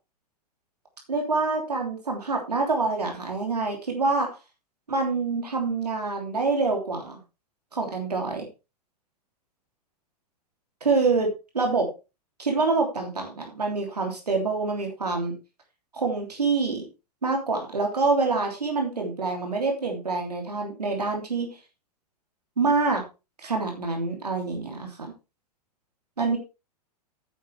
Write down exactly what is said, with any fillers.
เรียกว่าการสัมผัสหน้าจอเลยอะค่ะง่ายๆคิดว่ามันทำงานได้เร็วกว่าของแอนดรอยด์คือระบบคิดว่าระบบต่างๆอะมันมีความ stable มันมีความคงที่มากกว่า แล้วก็เวลาที่มันเปลี่ยนแปลงมันไม่ได้เปลี่ยนแปลงในด้านในด้านที่มากขนาดนั้นอะไรอย่างเงี้ยค่ะมันมี